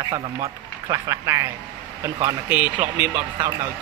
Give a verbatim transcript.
สนมดคลาคลาได้เป็นก่อนนะกีทลอกมีบอลเศร้าเดา